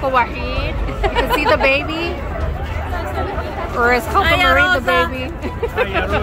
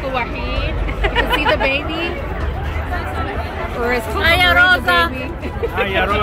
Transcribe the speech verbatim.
Wahid. You can see the baby. Or as Coco Marie the baby.